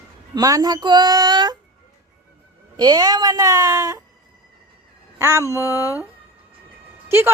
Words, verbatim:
মানাকো এ মানা আম্মু কি